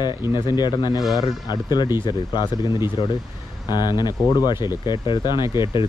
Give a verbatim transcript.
innocent ഏട്ടൻ തന്നെ വേറെ അടുത്തുള്ള ടീച്ചർ ക്ലാസ് എടുക്കുന്ന ടീച്ചറോട് അങ്ങനെ കോഡ് ഭാഷയിൽ കേട്ടെഴുത്താണെങ്കിൽ കേട്ടെഴുത്ത്